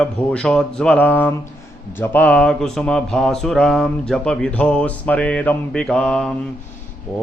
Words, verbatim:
भूषोज्ज्वलां जपाकुसुमभासुरां जपविधौ स्मरेदम्बिकाम्।